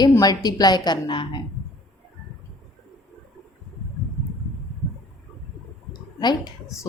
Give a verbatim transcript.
Multiply करना है, right. सो